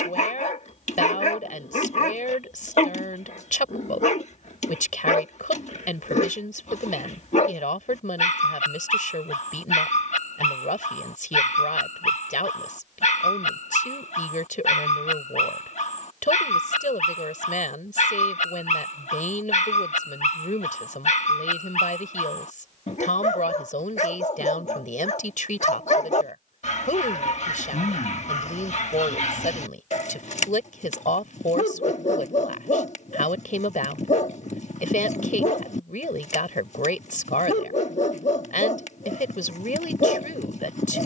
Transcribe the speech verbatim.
square, bowed and squared sterned chuck boat, which carried cook and provisions for the men. He had offered money to have Mister Sherwood beaten up, and the ruffians he had bribed would doubtless be only too eager to earn the reward. Toby was still a vigorous man, save when that bane of the woodsman, rheumatism, laid him by the heels. Tom brought his own gaze down from the empty treetops with a jerk. "Hoo!" he shouted, and leaned forward suddenly to flick his off-horse with the whiplash. How it came about, if Aunt Kate had really got her great scar there, and if it was really true that two